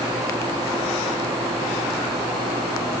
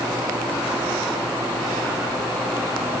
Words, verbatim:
(no speech)